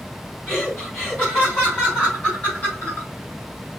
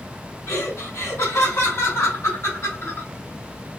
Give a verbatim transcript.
(no speech)